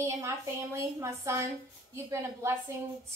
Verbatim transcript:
Me and my family, my son, you've been a blessing